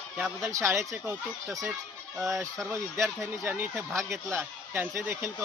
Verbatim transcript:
त्याबद्दल शाळेचे कौतुक, तसेच सर्व विद्यार्थ्यांनी ज्यांनी इथे भाग घेतला त्यांचे देखील